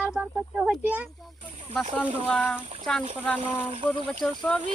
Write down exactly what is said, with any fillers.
বাসন ধোয়া, চান করানো, গরু বাছুর সবই